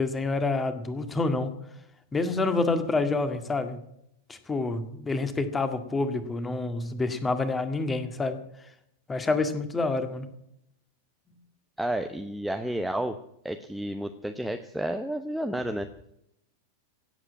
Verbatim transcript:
O desenho era adulto ou não, mesmo sendo voltado pra jovem, sabe? Tipo, ele respeitava o público, não subestimava a ninguém, sabe? Eu achava isso muito da hora, mano. Ah, e a real é que Mutante Rex é visionário, né?